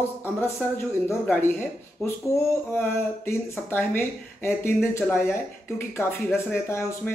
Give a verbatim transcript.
अमृतसर जो इंदौर गाड़ी है उसको तीन सप्ताह में तीन दिन चलाया जाए, क्योंकि काफ़ी रश रहता है उसमें।